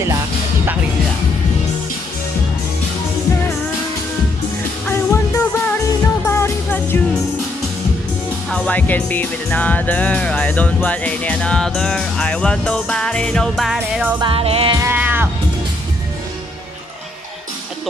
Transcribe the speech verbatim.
nila, kita rin nila. I want nobody, nobody but you. How I can be with another, I don't want any another. I want nobody, nobody, nobody. Ito,